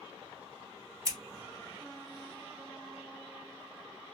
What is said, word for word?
(no speech)